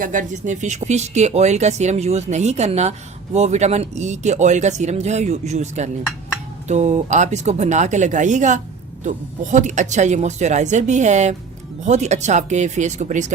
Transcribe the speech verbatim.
अगर जिसने fish fish के ऑयल का सीरम यूज़ नहीं करना वो विटामिन ई के ऑयल का सीरम जो है यूज़ कर लें। तो आप इसको बना के लगाइएगा तो बहुत ही अच्छा ये मॉइस्चराइज़र भी है, बहुत ही अच्छा आपके फेस के ऊपर इसका